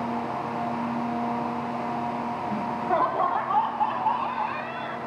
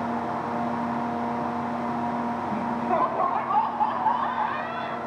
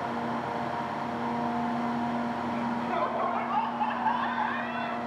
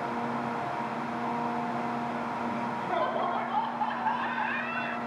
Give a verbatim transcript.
(no speech)